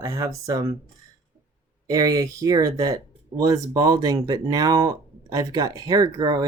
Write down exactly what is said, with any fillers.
I have some area here that was balding, but now I've got hair growing